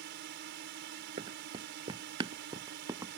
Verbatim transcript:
(no speech)